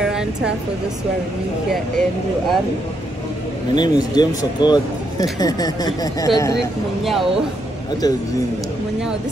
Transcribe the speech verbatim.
Guarantor for this one here and you are? My name is James Okot. Frederick Munyao. Munyao.